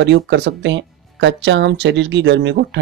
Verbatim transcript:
प्रयोग कर सकते हैं। कच्चा आम शरीर की गर्मी को